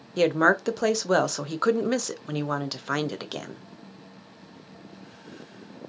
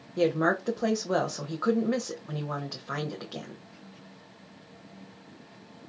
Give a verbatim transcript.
He had marked the place well so he couldn't miss it when he wanted to find it again.